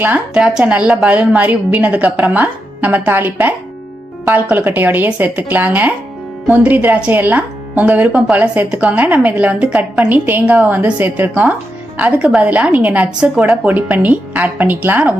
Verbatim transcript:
திராட்சை நல்லா பலூன் மாதிரி உப்பினதுக்கு அப்புறமா நம்ம தாளிப்பை பால் கொழுக்கட்டையோடய சேர்த்துக்கலாங்க. முந்திரி திராட்சை எல்லாம் உங்க விருப்பம் போல சேர்த்துக்கோங்க. நம்ம இதுல வந்து கட் பண்ணி தேங்காவை வந்து சேர்த்திருக்கோம். அதுக்கு பதிலா நீங்க நட்ஸ் கூட பொடி பண்ணி ஆட் பண்ணிக்கலாம்.